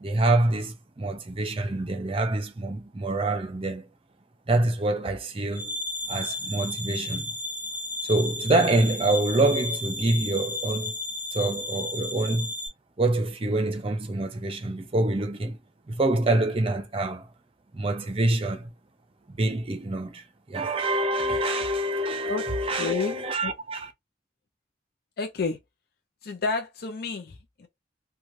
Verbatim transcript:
they have this motivation in them, they have this mo- morale in them. That is what I feel as motivation. So to that end, I would love you to give your own talk or your own what you feel when it comes to motivation before we looking before we start looking at um motivation being ignored. Yeah. Okay. Okay. To that, to me,